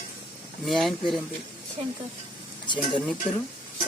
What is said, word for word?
మీ ఆయన పేరు ఏం పేరు? శంకర్. శంకర్. నీ పేరు?